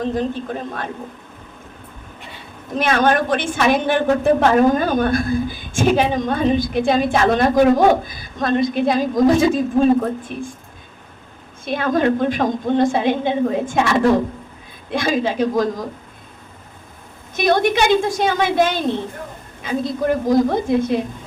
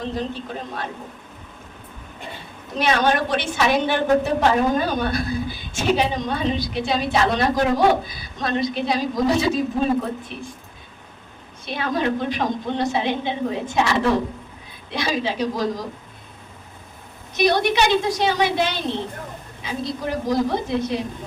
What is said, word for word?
বন্ধন কি করে মারবো? তুমি আমার উপরই সারেন্ডার করতে পারো না মা? সেখানে মানুষকে যে আমি চালনা করব, মানুষকে যে আমি বলবো যে তুই ভুল করছিস, সে আমার উপর সম্পূর্ণ সারেন্ডার হয়েছে আদৌ যে আমি তাকে বলবো? সেই অধিকারই তো সে আমায় দেয়নি। আমি কি করে বলবো যে সে